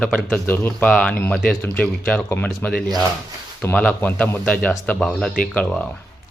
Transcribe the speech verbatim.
पर्यंत जरूर पहा आणि मध्येच तुमचे विचार कमेंट्समध्ये लिहा. तुम्हाला कोणता मुद्दा जास्त भावला ते कळवा.